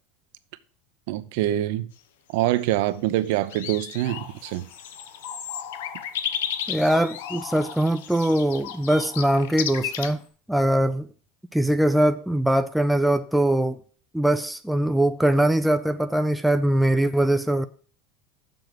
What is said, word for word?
Okay. और क्या आप मतलब कि आपके दोस्त हैं ऐसे? यार सच कहूँ तो बस नाम के ही दोस्त हैं। अगर किसी के साथ बात करने जाओ तो बस उन वो करना नहीं चाहते, पता नहीं शायद मेरी वजह से।